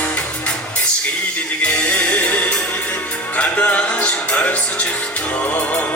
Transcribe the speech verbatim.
Eskiydi gel, kardeş karısı çıktı.